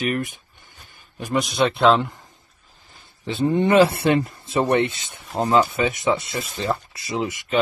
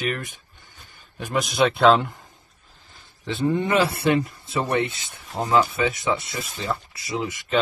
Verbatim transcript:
used as much as I can. There's nothing to waste on that fish. That's just the absolute scale.